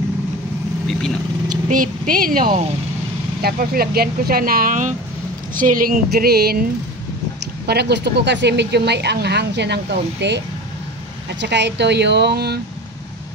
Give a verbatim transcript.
Pipino. Pipino. Tapos lagyan ko siya ng siling green. Para gusto ko kasi medyo may anghang siya ng kaunti. At saka ito yung